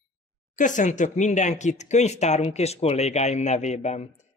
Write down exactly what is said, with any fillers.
Köszöntök mindenkit könyvtárunk és kollégáim nevében.